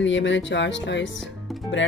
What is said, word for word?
ये मैंने चार स्लाइस ब्रेड